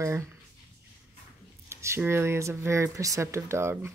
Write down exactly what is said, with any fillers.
She really is a very perceptive dog.